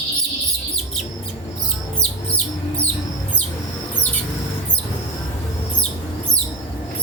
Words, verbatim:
(no speech)